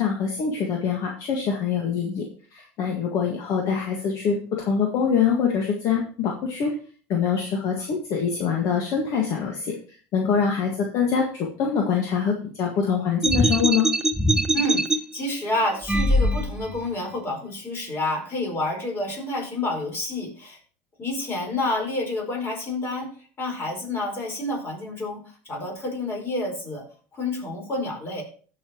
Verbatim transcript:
长和兴趣的变化确实很有意义。那如果以后带孩子去不同的公园或者是自然保护区，有没有适合亲子一起玩的生态小游戏，能够让孩子更加主动的观察和比较不同环境的生物呢？嗯，其实啊，去这个不同的公园或保护区时啊，可以玩儿这个生态寻宝游戏，提前呢列这个观察清单，让孩子呢在新的环境中找到特定的叶子、昆虫或鸟类。